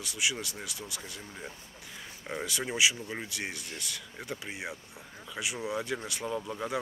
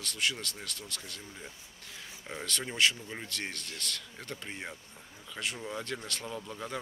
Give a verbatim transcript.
Случилось на эстонской земле. Сегодня очень много людей здесь. Это приятно. Хочу отдельные слова благодарности.